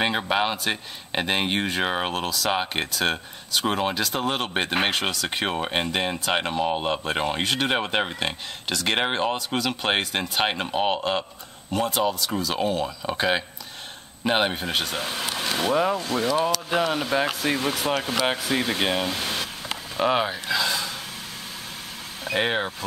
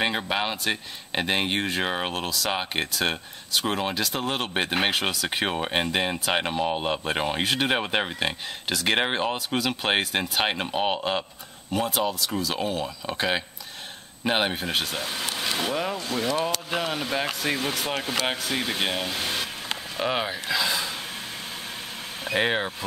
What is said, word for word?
finger, balance it, and then use your little socket to screw it on just a little bit to make sure it's secure, and then tighten them all up later on. You should do that with everything. Just get every all the screws in place, then tighten them all up once all the screws are on, okay? Now let me finish this up. Well, we're all done. The back seat looks like a back seat again. All right. Airplane.